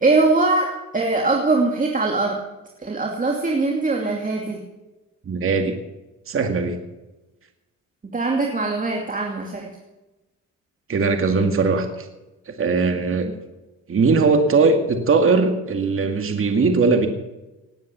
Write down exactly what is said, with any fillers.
ايه هو آه، اكبر محيط على الارض؟ الاطلسي، الهندي، ولا الهادي؟ الهادي. سهلة دي. انت عندك معلومات عامة شكل. كده أنا كسبان فرق واحد. آه مين هو الطائر الطائر اللي مش بيبيض ولا بي